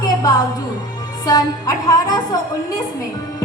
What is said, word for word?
के बावजूद सन अठारह सौ उन्नीस में